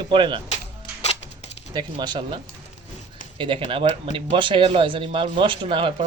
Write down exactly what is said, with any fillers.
পড়ে না দেখেন মাশাআল্লাহ এই দেখেন আবার মানে বসাইয়া লয় জানি মাল নষ্ট না হয়